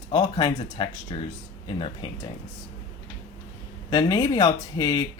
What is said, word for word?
all kinds of textures in their paintings. Then maybe I'll take